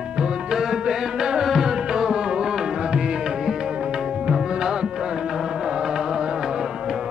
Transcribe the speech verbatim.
(no speech)